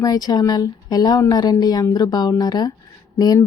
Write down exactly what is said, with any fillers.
My channel ఎలా ఉన్నారండి? అందరూ బాగున్నారా? నేను